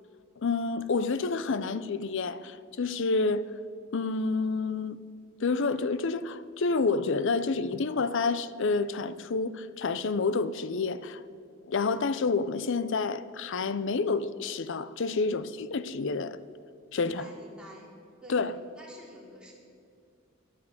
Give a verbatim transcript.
嗯，我觉得这个很难举例哎，就是，嗯，比如说，就就是就是我觉得就是一定会发生呃产出产生某种职业，然后但是我们现在还没有意识到这是一种新的职业的生产。对，对，但是有一个